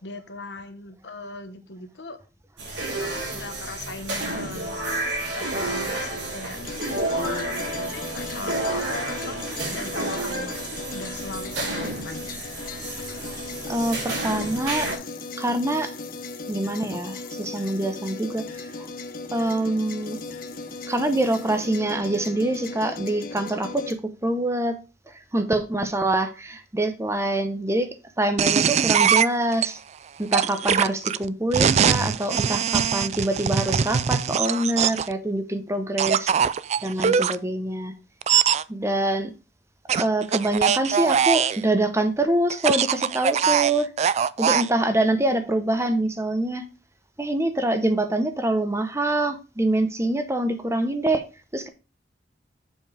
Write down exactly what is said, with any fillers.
deadline uh, gitu-gitu nggak ngerasain uh, pertama karena gimana ya, susah menjelaskan juga, um, karena birokrasinya aja sendiri sih Kak, di kantor aku cukup ruwet untuk masalah deadline, jadi timeline itu kurang jelas, entah kapan harus dikumpulin Kak, atau entah kapan tiba-tiba harus rapat ke owner, kayak tunjukin progres dan lain sebagainya. Dan uh, kebanyakan sih aku dadakan terus kalau dikasih tahu tuh, jadi entah ada nanti ada perubahan, misalnya eh ini ter- jembatannya terlalu mahal, dimensinya tolong dikurangin deh, terus